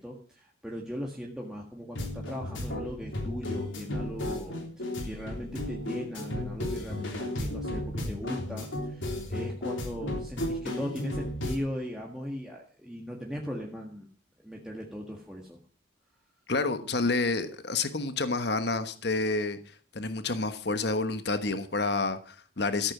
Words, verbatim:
pero yo lo siento más como cuando estás trabajando en algo que es tuyo y en algo que realmente te llena, en algo que realmente quieres hacer porque te gusta, es cuando sentís que todo tiene sentido, digamos, y, y no tenés problema en meterle todo tu esfuerzo. Claro, o sea, le hace con muchas más ganas, te, tenés mucha más fuerza de voluntad, digamos, para dar ese